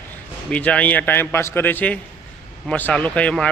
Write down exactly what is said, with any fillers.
બીજા અહીંયા time pass કરે છે, મસાલો ખાઈ એમાં